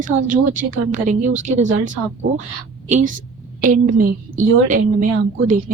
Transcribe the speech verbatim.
साल जो अच्छे कर्म करेंगे उसके रिजल्ट्स आपको इस एंड में ईयर एंड में आपको देखने